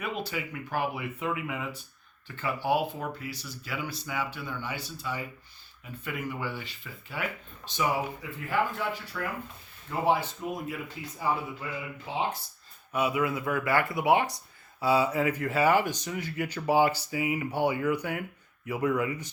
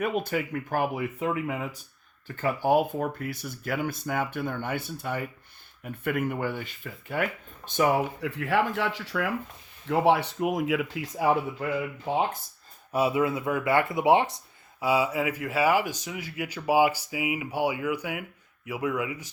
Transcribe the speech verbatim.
It will take me probably thirty minutes to cut all four pieces, get them snapped in there nice and tight, and fitting the way they should fit, okay? So if you haven't got your trim, go by school and get a piece out of the box. Uh, they're in the very back of the box. Uh, and if you have, as soon as you get your box stained and polyurethane, you'll be ready to start.